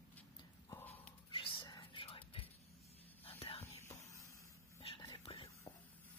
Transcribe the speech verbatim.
Oh, je sais, j'aurais pu. Un dernier bon, mais je n'avais plus le goût.